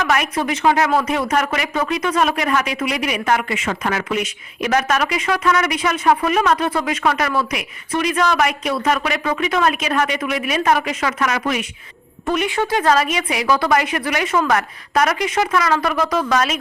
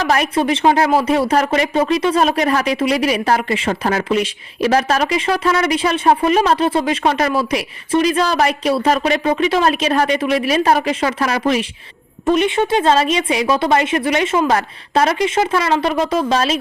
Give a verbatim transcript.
Bike চব্বিশ ঘন্টার মধ্যে উদ্ধার করে প্রকৃত চালকের হাতে তুলে দিলেন তারকেশ্বর থানার পুলিশ। এবার তারকেশ্বর থানার বিশাল সাফল্য, মাত্র চব্বিশ ঘন্টার মধ্যে চুরি যাওয়া বাইককে উদ্ধার করে প্রকৃত মালিকের হাতে তুলে দিলেন তারকেশ্বর থানার পুলিশ। পুলিশ সূত্রে জানা গিয়েছে, গত বাইশে জুলাই সোমবার তারকেশ্বর থানার অন্তর্গত বালি